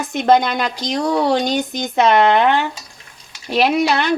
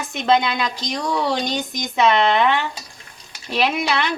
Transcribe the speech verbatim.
Si Banana Q, ni Sisa. Ayan lang.